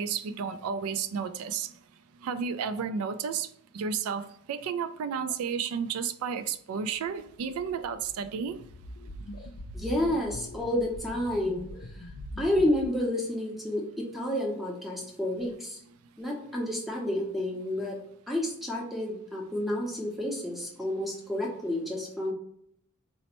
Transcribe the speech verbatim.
we don't always notice. Have you ever noticed yourself picking up pronunciation just by exposure, even without studying? Yes, all the time. I remember listening to Italian podcast for weeks, not understanding a thing, but I started uh, pronouncing phrases almost correctly just from